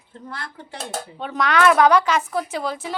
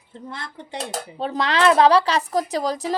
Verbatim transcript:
তোর মা কোথায় গেছে? ওর মা আর বাবা কাজ করছে বলছে না,